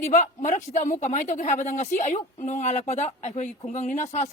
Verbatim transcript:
Diba, marag sita mo kamay to gihapon nga si ayok nung alak pada ay koy kunggang nina sa